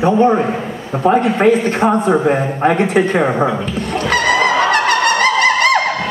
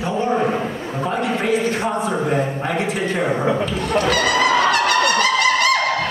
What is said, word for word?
Don't worry, if I can face the concert band, I can take care of her.